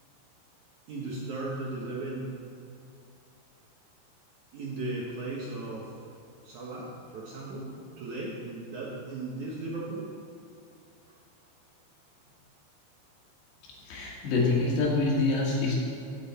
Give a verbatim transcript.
in the start that eleven in the place of Salah, for example, today in that in this Liverpool? The thing is that Luis Diaz is